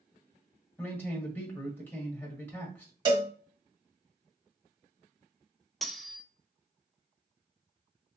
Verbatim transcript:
To maintain the beatroot, the cane had to be taxed.